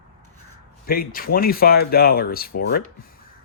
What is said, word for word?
Paid twenty-five dollars for it.